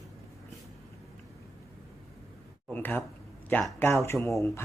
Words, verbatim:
ผมครับจากเก้าชั่วโมง